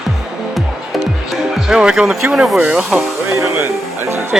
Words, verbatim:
형 왜 이렇게 오늘 피곤해 보여요? 저의 이름은 알지?